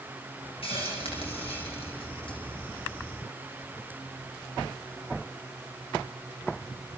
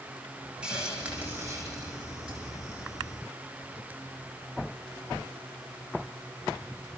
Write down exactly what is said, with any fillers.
(no speech)